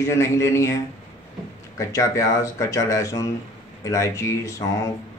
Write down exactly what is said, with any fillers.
चीज़ें नहीं लेनी है। कच्चा प्याज, कच्चा लहसुन, इलायची, सौंफ,